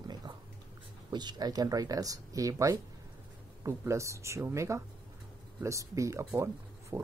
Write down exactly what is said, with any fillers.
omega, which I can write as a by two plus j omega plus b upon four